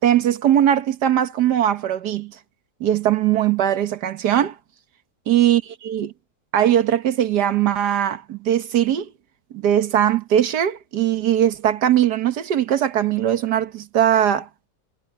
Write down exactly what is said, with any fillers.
Tems es como un artista más como Afrobeat y está muy padre esa canción. Y hay otra que se llama The City de Sam Fisher y está Camilo. No sé si ubicas a Camilo, es un artista